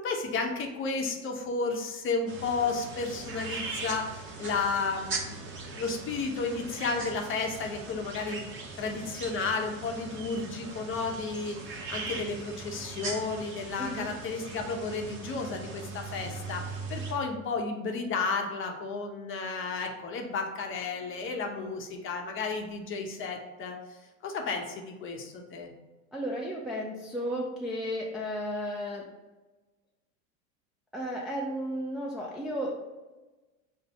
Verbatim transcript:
Pensi che anche questo forse un po' spersonalizza la mhmm, lo spirito iniziale della festa, che è quello magari tradizionale, un po' liturgico, no, di anche delle processioni, della Mh-mh. caratteristica proprio religiosa di questa festa, per poi un po' ibridarla con, eh, ecco, le bancarelle e la musica e magari i D J set. Cosa pensi di questo te? Allora io penso che, ehm Ehm, ehm, non lo so, io